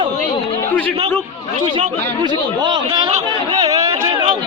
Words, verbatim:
Cruising up, cruising up, cruising up.